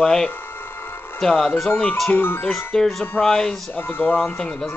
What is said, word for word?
Wait. Duh, there's only two. There's there's a prize of the Goron thing that doesn't